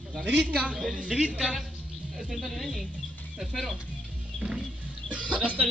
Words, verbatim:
Nevítka, Nevítka. Ten tady není. Nefero.